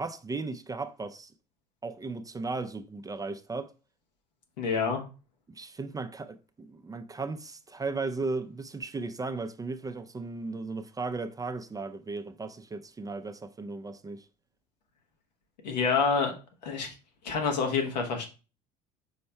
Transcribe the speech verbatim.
fast wenig gehabt, was auch emotional so gut erreicht hat. Ja. Ich finde, man kann, man kann es teilweise ein bisschen schwierig sagen, weil es bei mir vielleicht auch so, ein, so eine Frage der Tageslage wäre, was ich jetzt final besser finde und was nicht. Ja, ich kann das auf jeden Fall verstehen.